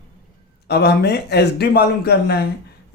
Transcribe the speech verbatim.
अब हमें S D मालूम करना है।